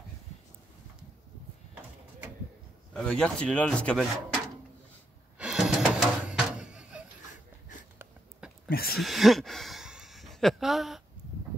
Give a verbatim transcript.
Ah bah regarde, il est là le scabel. Merci.